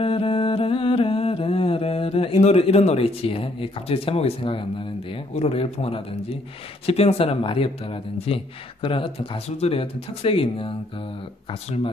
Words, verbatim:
이 노래, 이런 노래 있지. 예, 갑자기 제목이 생각이 안 나는데, 우르르 열풍어라든지, 지평선은 말이 없다라든지, 그런 어떤 가수들의 어떤 특색이 있는 그 가수들만